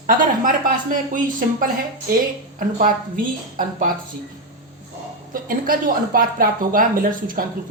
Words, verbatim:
अगर हमारे पास में कोई सिंपल है ए अनुपात वी अनुपात सी, तो इनका जो अनुपात प्राप्त होगा मिलर सूचकांक रूप